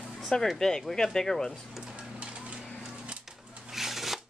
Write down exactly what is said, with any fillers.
It's not very big. We got bigger ones.